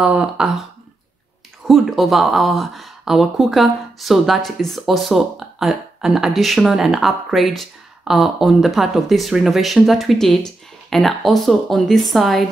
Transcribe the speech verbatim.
our, our hood of our, our, our cooker. So that is also a, an additional and upgrade uh, on the part of this renovation that we did. And also on this side,